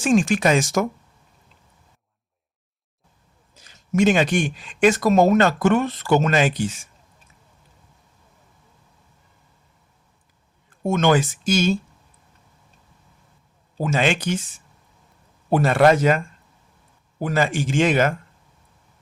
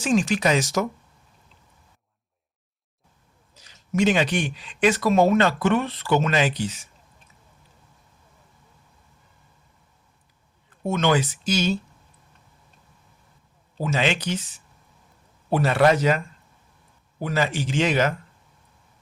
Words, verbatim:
significa esto? Miren aquí, es como una cruz con una X. Uno es I, una X, una raya, una Y,